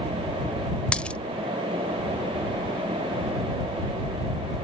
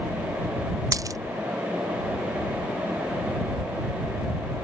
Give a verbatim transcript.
(no speech)